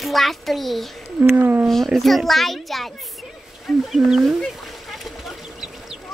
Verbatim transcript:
Bradley. Oh, isn't it's it Elijah's. Mm-hmm.